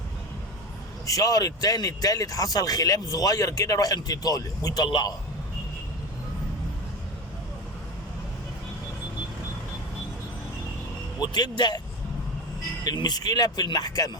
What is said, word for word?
الشهر التاني التالت حصل خلاف صغير كده، روح انت طالق ويطلعها. وتبدأ المشكلة في المحكمة.